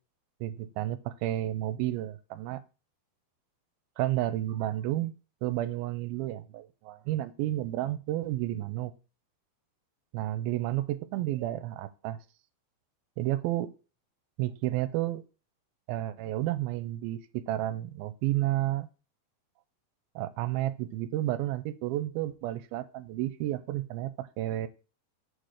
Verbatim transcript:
ceritanya pakai mobil karena kan dari Bandung ke Banyuwangi dulu ya. Banyuwangi nanti nyebrang ke Gilimanuk. Nah, Gilimanuk itu kan di daerah atas. Jadi aku mikirnya tuh eh, ya udah main di sekitaran Novina, eh, Amet gitu-gitu baru nanti turun ke Bali Selatan. Jadi sih aku rencananya pakai